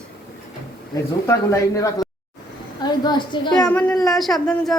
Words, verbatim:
এই জুতাগুলো এনে রাখলে আরে দশ টাকা কে আমার না সাবধানে যাও